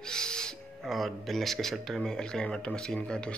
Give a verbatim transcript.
और बिजनेस के सेक्टर में अल्कलाइन वाटर मशीन का दोस्तों